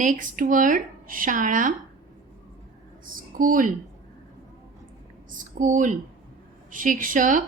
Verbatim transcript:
Next word शाळा, school, school. शिक्षक,